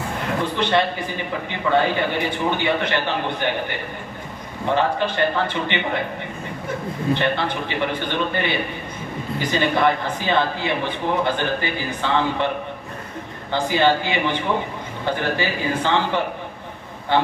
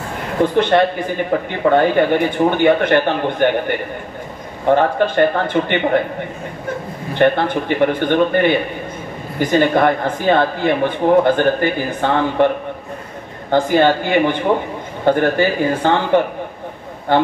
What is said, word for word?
उसको शायद किसी ने पट्टी पढ़ाई कि अगर ये छोड़ दिया तो शैतान घुस जाएगा तेरे, और आजकल शैतान छुट्टी पर है, शैतान छुट्टी पर, उसकी जरूरत नहीं रही। किसी ने कहा हंसी आती है मुझको हजरत इंसान पर, हंसी आती है मुझको हजरत इंसान पर,